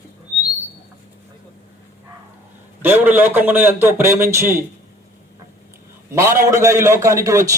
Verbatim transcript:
దేవుడు లోకమును ఎంతో ప్రేమించి మానవుడుగా ఈ లోకానికి వచ్చి